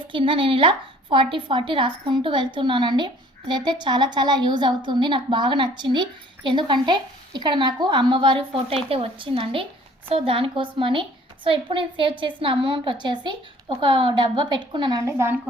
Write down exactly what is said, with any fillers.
కింద నేను ఇలా ఫార్టీ ఫార్టీ రాసుకుంటూ వెళ్తున్నానండి. ఇదైతే చాలా చాలా యూజ్ అవుతుంది, నాకు బాగా నచ్చింది. ఎందుకంటే ఇక్కడ నాకు అమ్మవారి ఫోటో అయితే వచ్చిందండి. సో దానికోసమని సో ఇప్పుడు నేను సేవ్ చేసిన అమౌంట్ వచ్చేసి ఒక డబ్బా పెట్టుకున్నానండి. దానికోసం